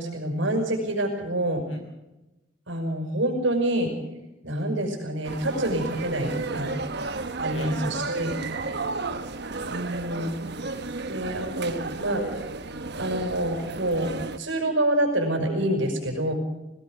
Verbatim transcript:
すけど、満席だと、うん。あの、ほんとに、なんですかね、立つに立てない時もありますし、うーん、で、あと、まあ、あの、こう、通路側だったらまだいいんですけど